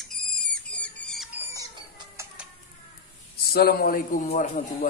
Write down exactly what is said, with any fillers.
Assalamualaikum warahmatullahi wabarakatuh.